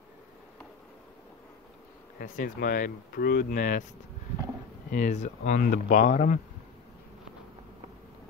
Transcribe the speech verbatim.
And since my brood nest is on the bottom,